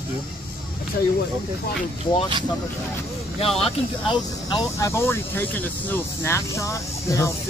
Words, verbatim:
Yeah. I tell you what, okay. Probably block some of that. Now I can. I'll, I'll, I've already taken a little snapshot. Then I'll